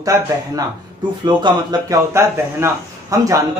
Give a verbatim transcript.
होता है बहना। टू फ्लो का मतलब क्या होता है? बहना। हम जानते